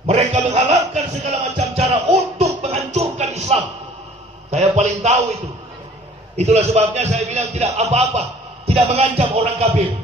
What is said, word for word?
Mereka menghalalkan segala macam cara untuk menghancurkan Islam. Saya paling tahu itu. Itulah sebabnya saya bilang tidak apa-apa, tidak mengancam orang kafir.